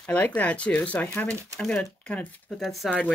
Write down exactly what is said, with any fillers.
I like that too. So I haven't, I'm going to kind of put that sideways.